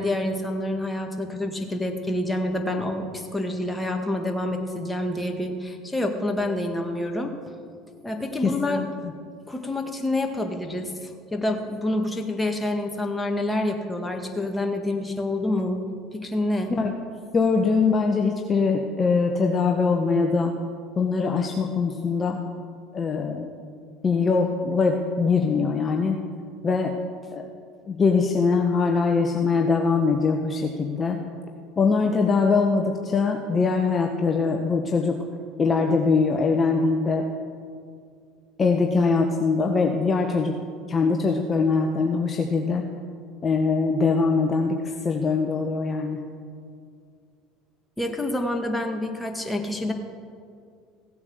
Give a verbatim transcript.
diğer insanların hayatını kötü bir şekilde etkileyeceğim ya da ben o psikolojiyle hayatıma devam ettireceğim diye bir şey yok. Buna ben de inanmıyorum. Eee, peki bundan Kesinlikle. kurtulmak için ne yapabiliriz? Ya da bunu bu şekilde yaşayan insanlar neler yapıyorlar? Hiç gözlemlediğin bir şey oldu mu? Fikrin ne? Ya, gördüğüm bence hiçbiri, eee, tedavi olma ya da bunları aşma konusunda, eee, bir yola girmiyor yani ve, eee, gelişine hâlâ yaşamaya devam ediyor bu şekilde. Onlar tedavi olmadıkça diğer hayatları, bu çocuk ileride büyüyor, evlendiğinde evdeki hayatında ve diğer çocuk kendi çocukların hayatlarında bu şekilde, eee, devam eden bir kısır döngü oluyor yani. Yakın zamanda ben birkaç, eee, kişiden